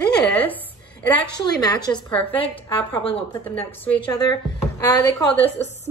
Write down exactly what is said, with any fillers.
This, it actually matches perfect. I probably won't put them next to each other. Uh, they call this a